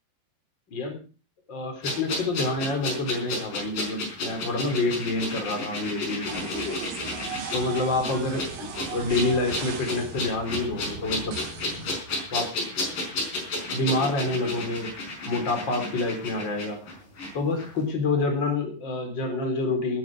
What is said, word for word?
यार अ, फ़िटनेस पे तो ध्यान यार मेरे को देना ही था भाई, मतलब मैं थोड़ा ना वेट गेन कर रहा था अभी रिसेंटली। तो मतलब आप अगर अ, डेली लाइफ़ में फ़िटनेस पे ध्यान नहीं दोगे तो मतलब तो आप बीमार रहने लगोगे, मोटापा आपकी लाइफ़ में आ जाएगा। तो बस कुछ जो जर्नल अ, जर्नल जो रूटीन